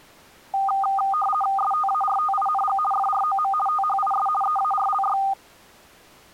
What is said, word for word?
(no speech)